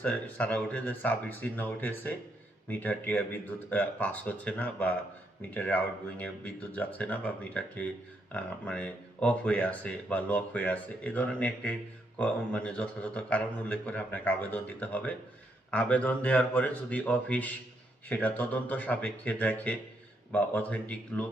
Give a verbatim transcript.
সারা উঠেছে, sub EC না উঠেছে, মিটারটি বিদ্যুৎ পাস হচ্ছে না বা মিটারের আউটগোয়িংয়ে বিদ্যুৎ যাচ্ছে না বা মিটারটি মানে অফ হয়ে আছে বা লক হয়ে আছে, এই ধরনের একটি মানে যথাযথ কারণ উল্লেখ করে আপনাকে আবেদন দিতে হবে। আবেদন দেওয়ার পরে যদি অফিস সেটা তদন্ত সাপেক্ষে দেখে বা অথেন্টিক লুক